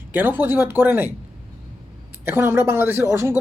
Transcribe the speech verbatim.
কেন ফৌজিবাদ করে নাই? এখন আমরা বাংলাদেশের অসংখ্য